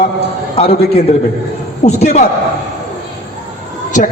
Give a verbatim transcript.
आरोग्य केंद्र में। उसके बाद